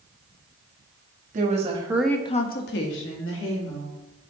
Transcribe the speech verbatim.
There was a hurried consultation in the hay-mow.